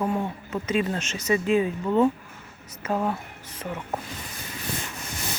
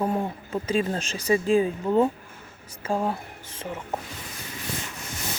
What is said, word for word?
Кому потрібно шістдесят дев'ять було, стало сорок.